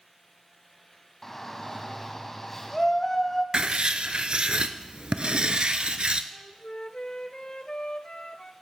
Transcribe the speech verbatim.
(no speech)